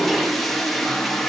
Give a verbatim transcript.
(no speech)